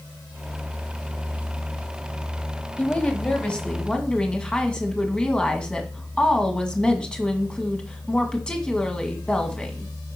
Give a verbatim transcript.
He waited nervously, wondering if Hyacinth would realize that all was meant to include more particularly Belvane.